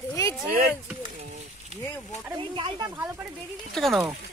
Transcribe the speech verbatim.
এই যে এই জালটা ভালো করে বেরিয়ে দিন কেন?